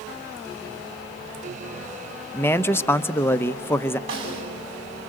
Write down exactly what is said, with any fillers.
Man's responsibility for his